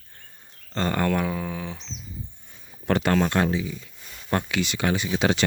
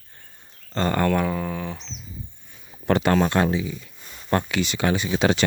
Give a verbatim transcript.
uh, awal pertama kali pagi sekali sekitar jam